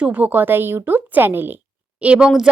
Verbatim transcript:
শুভকথা YouTube চ্যানেলে এবং